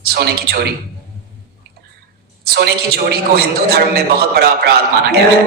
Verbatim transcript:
सोने की चोरी। सोने की चोरी को हिंदू धर्म में बहुत बड़ा अपराध माना गया है।